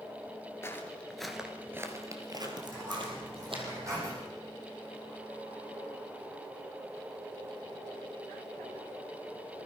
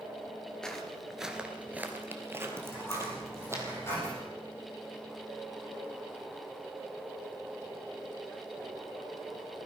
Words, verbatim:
(no speech)